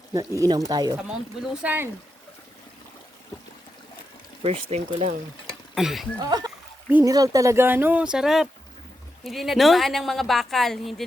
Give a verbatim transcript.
na iinom tayo. Sa Mount Bulusan. First time ko lang. Mineral talaga, no? Sarap. Hindi na dumaan ng mga bakal. Hindi